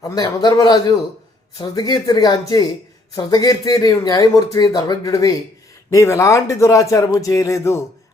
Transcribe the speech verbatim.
అన్న యమధర్మరాజు శృతకీర్తిని గాంచి, శృతకీర్తి నీవు న్యాయమూర్తివి, ధర్మజ్ఞుడివి, నీవు ఎలాంటి దురాచారము చేయలేదు